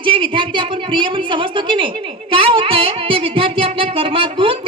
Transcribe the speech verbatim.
जे विद्यार्थी आपण प्रिय म्हणून समजतो की नाही, काय होतंय ते विद्यार्थी आपल्या कर्मातून